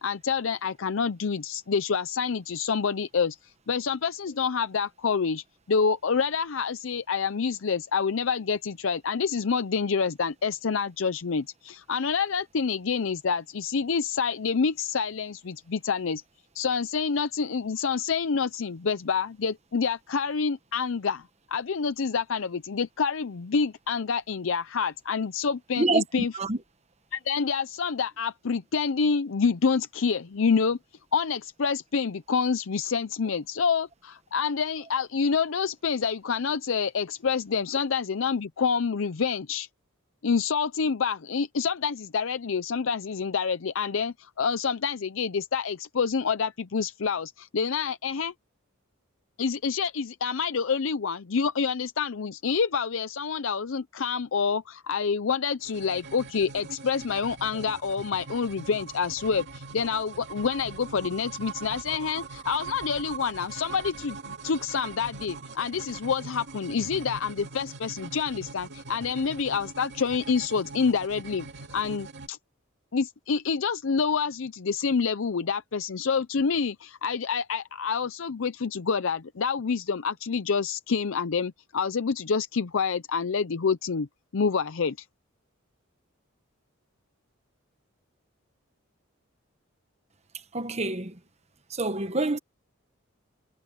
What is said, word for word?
and tell them I cannot do it, they should assign it to somebody else. But some persons don't have that courage. They will rather ha say I am useless, I will never get it right, and this is more dangerous than external judgement. Another thing again is that you see this side they mix silence with bitterness. Some saying nothing some saying nothing but ba they they are carrying anger. Have you noticed that kind of a thing? They carry big anger in their heart, and it's so pain it's painful. And then there are some that are pretending you don't care, you know. Unexpressed pain becomes resentment. So and then uh, you know those pains that you cannot uh, express them, sometimes they now become revenge, insulting back. I- sometimes it's directly or sometimes it's indirectly, and then uh, sometimes again they start exposing other people's flaws. They now eh is is shey is am I the only one? You you understand? With if I were someone that wasn't calm, or I wanted to like okay express my own anger or my own revenge as well, then I when I go for the next meeting I say hey, I was not the only one now. Somebody took took some that day, and this is what happened. Is it that I'm the first person? Do you understand? And then maybe I'll start throwing insults indirectly, and it's, it, it just lowers you to the same level with that person. So to me, I I I, I was so grateful to God that that wisdom actually just came, and then I was able to just keep quiet and let the whole thing move ahead. Okay. So we're going